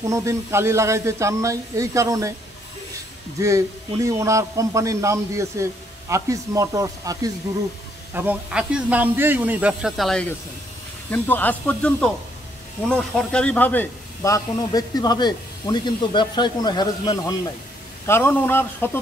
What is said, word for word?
কোনোদিন কালি লাগাইতে চান নাই, এই কারণে যে উনি ওনার কোম্পানির নাম দিয়েছে আকিজ মোটরস, আকিজ গ্রুপ, এবং আকিজ নাম দিয়েই উনি ব্যবসা চালাই গেছেন। কিন্তু আজ পর্যন্ত কোনো সরকারিভাবে বা কোনো ব্যক্তিভাবে উনি কিন্তু ব্যবসায় কোনো হ্যারাসমেন্ট হন নাই, কারণ ওনার সত